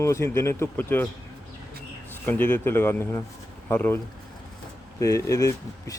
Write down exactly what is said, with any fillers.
ਅਸੀਂ ਦਿਨੇ ਧੁੱਪ 'ਚ ਸਕੰਜੇ ਦੇ ਉੱਤੇ ਲਗਾਉਂਦੇ ਹਾਂ ਹਰ ਰੋਜ਼। ਤੇ ਇਹਦੇ ਪਿੱਛੇ